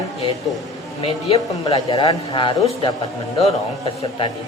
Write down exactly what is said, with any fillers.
yaitu media pembelajaran harus dapat mendorong peserta didik